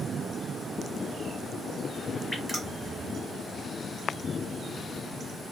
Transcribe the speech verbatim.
(no speech)